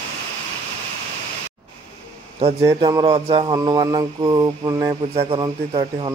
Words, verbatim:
तो जेहेतु आमर अजा हनुमान को पूजा करती तो